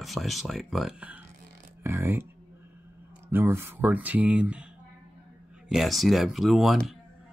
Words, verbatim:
a flashlight, but alright. Number fourteen. Yeah, see that blue one?